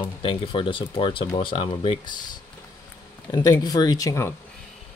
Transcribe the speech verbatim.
Thank you for the support sa Boss Amo Brakes. And thank you for reaching out.